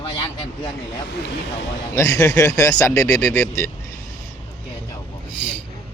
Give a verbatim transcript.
มาย่างกันเพื่อนนี่แล้วผู้หญิงเขาก็ยังสั่นเด็ดเด็ดเด็ดจิแกเจ้าบอกเพียง